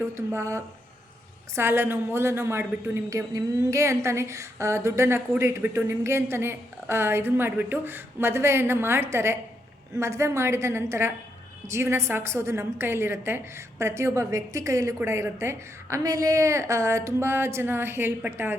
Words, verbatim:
ತುಂಬ ಸಾಲನೋ ಮೂಲನೋ ಮಾಡಿಬಿಟ್ಟು ನಿಮಗೆ ನಿಮಗೆ ಅಂತಲೇ ದುಡ್ಡನ್ನು ಕೂಡಿಟ್ಬಿಟ್ಟು ನಿಮಗೆ ಅಂತಲೇ ಇದನ್ನು ಮಾಡಿಬಿಟ್ಟು ಮದುವೆಯನ್ನು ಮಾಡ್ತಾರೆ. ಮದುವೆ ಮಾಡಿದ ನಂತರ ಜೀವನ ಸಾಗಿಸೋದು ನಮ್ಮ ಕೈಯಲ್ಲಿರುತ್ತೆ, ಪ್ರತಿಯೊಬ್ಬ ವ್ಯಕ್ತಿ ಕೈಯಲ್ಲೂ ಕೂಡ ಇರುತ್ತೆ. ಆಮೇಲೆ ತುಂಬ ಜನ ಹೇಳ್ಪಟ್ಟ